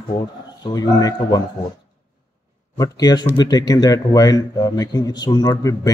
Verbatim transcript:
fourth, so you make a one fourth. But care should be taken that while uh, making it should not be bent